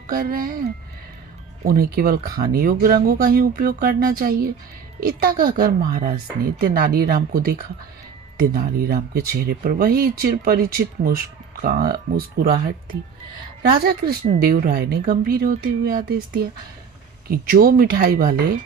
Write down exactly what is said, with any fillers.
कर रहे हैं, उन्हें केवल खाने योग्य रंगों का ही उपयोग करना चाहिए। इतना कहकर महाराज ने तेनालीराम को देखा। तेनालीराम के चेहरे पर वही चिर परिचित मुस्कुरा मुस्कुराहट थी। राजा कृष्णदेव राय ने गंभीर होते हुए आदेश दिया कि जो मिठाई वाले